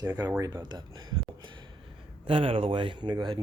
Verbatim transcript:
So I gotta worry about that. That out of the way, I'm gonna go ahead and